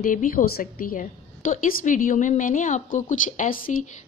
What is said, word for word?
भी हो सकती है। तो इस वीडियो में मैंने आपको कुछ ऐसी